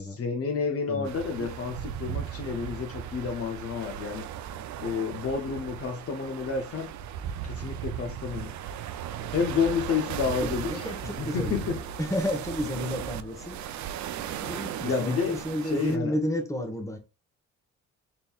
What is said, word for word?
Senin evin orada da defansı kurmak için elimizde çok iyi de malzeme var. Yani e, Bodrum mu, Kastamonu mu dersen kesinlikle Kastamonu. Hem zombi sayısı daha az olur. Çok güzel zaten burası. Ya bir de şey, medeniyet doğar burada.